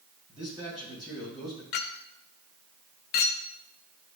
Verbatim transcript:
This batch of material goes to